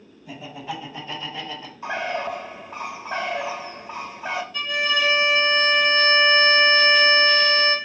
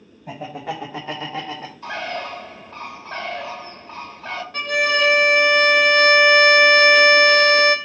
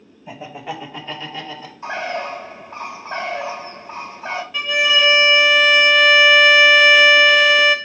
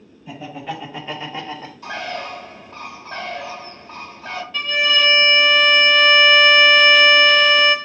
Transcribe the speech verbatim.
(no speech)